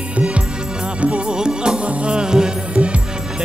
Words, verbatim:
na pong amahal.